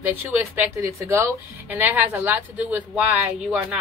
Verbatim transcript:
that you expected it to go, and that has a lot to do with why you are not